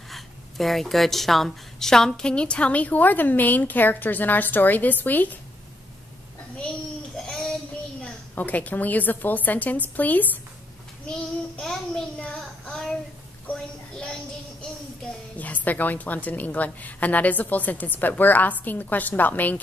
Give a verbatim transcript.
Very good, Sham. Sham, can you tell me who are the main characters in our story this week? Ming and Mina. Okay, can we use a full sentence, please? Ming and Mina are going to London, England. Yes, they're going to London, England. And that is a full sentence, but we're asking the question about main